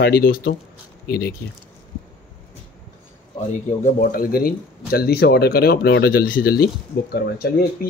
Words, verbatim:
साड़ी दोस्तों, ये देखिए। और ये क्या हो गया, बॉटल ग्रीन। जल्दी से ऑर्डर करें, अपने ऑर्डर जल्दी से जल्दी बुक करवाएं। चलिए एक पीस